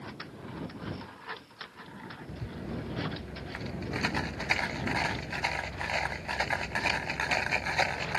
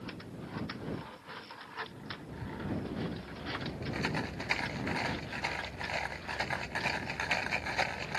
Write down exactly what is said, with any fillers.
(no speech)